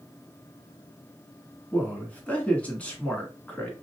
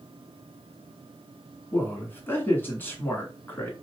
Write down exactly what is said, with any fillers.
Well, if that isn't smart, Craig.